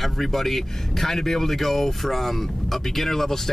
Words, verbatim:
everybody kind of be able to go from a beginner level stage